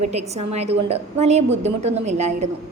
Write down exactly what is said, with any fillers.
Exam ആയതുകൊണ്ട് വലിയ ബുദ്ധിമുട്ടൊന്നുമില്ലായിരുന്നു.